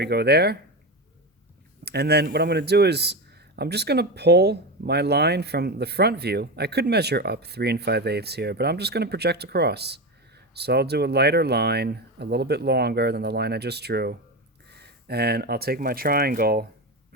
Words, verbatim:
We go there. And then what I'm going to do is I'm just going to pull my line from the front view. I could measure up three and five eighths here, but I'm just going to project across. So I'll do a lighter line, a little bit longer than the line I just drew. And I'll take my triangle